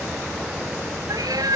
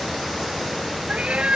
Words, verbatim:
(no speech)